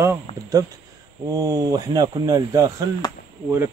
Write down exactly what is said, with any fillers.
بالضبط، وحنا كنا لداخل ولكن